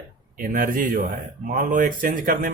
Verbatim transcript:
energy जो है मान लो एक्सचेंज करने